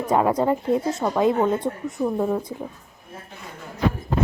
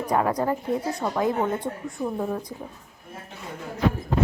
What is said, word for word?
যারা যারা খেয়েছে সবাই বলেছে খুব সুন্দর হয়েছিল।